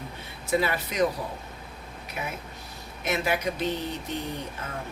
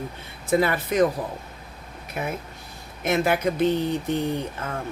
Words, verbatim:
to not feel whole. Okay? And that could be the um,